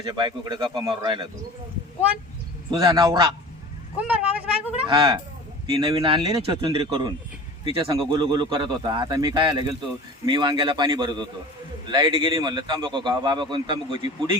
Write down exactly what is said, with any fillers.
त्याच्या बायकोकडे गप्पा मारून राहिला तू. कोण? तुझा नवरा. कुंभार बाबाच्या बायकोकडे? हा, ती नवीन आणली ना छचुंद्री करून, तिच्या संग गुलू गुलू करत होता. आता मी काय आला गेलतो, मी वांग्याला पाणी भरत होतो, लाईट गेली, म्हणलं तंबाखू का बाबा, कोण तंबाखूची पुडी